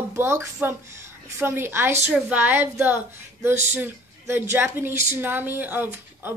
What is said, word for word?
book from from the I Survived the the the Japanese tsunami of, of